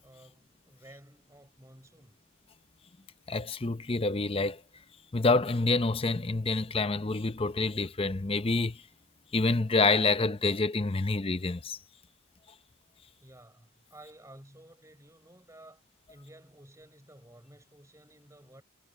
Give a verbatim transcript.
uh, when of monsoon. Absolutely, Ravi. Like without Indian Ocean, Indian climate will be totally different. Maybe even dry like a desert in many regions. Yeah, I also did you know the Indian Ocean is the warmest ocean in the world?